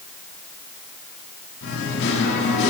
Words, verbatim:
(no speech)